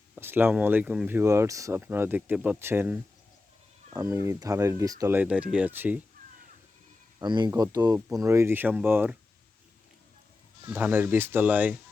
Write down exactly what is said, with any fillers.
আসসালামু আলাইকুম ভিউয়ার্স, আপনারা দেখতে পাচ্ছেন আমি ধানের বীজতলায় দাঁড়িয়ে আছি। আমি গত পনেরোই ডিসেম্বর ধানের বীজতলায়